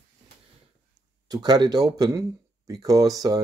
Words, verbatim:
to cut it open, because